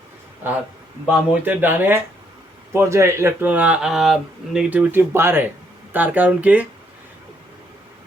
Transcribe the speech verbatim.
আর বাম হইতে ডানে পর্যায়ে ইলেকট্রন নেগেটিভিটি বাড়ে। তার কারণ কি?